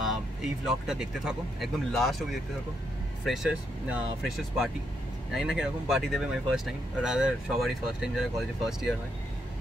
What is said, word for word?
এই ব্লগটা দেখতে থাকো, একদম লাস্ট অবধি দেখতে থাকো। ফ্রেশার্স ফ্রেশার্স পার্টি, জানি না কিরকম পার্টি দেবে, মাই ফার্স্ট টাইম, রাদার সবারই ফার্স্ট টাইম যারা কলেজে ফার্স্ট ইয়ার হয়।